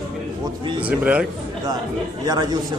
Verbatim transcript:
Вот видите. Земляк? Да. Я родился